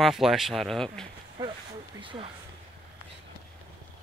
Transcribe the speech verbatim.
my flashlight up.